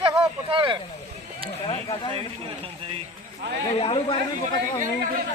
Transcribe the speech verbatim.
देखो पछाड़े यारू बारे में